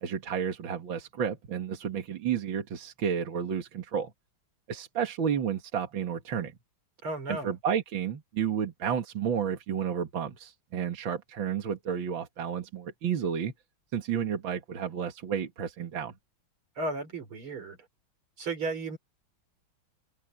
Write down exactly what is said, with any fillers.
as your tires would have less grip, and this would make it easier to skid or lose control, especially when stopping or turning. Oh And for no. biking, you would bounce more if you went over bumps, and sharp turns would throw you off balance more easily since you and your bike would have less weight pressing down. Oh, that'd be weird. So yeah, you